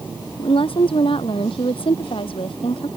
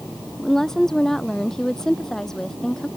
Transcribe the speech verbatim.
When lessons were not learned, he would sympathize with and comfort